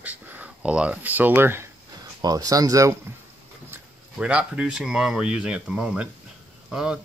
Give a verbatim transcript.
a lot of solar while the sun's out. We're not producing more than we're using at the moment. Well,